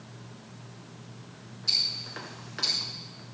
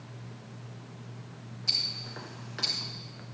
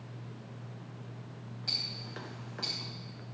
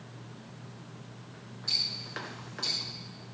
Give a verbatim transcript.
(no speech)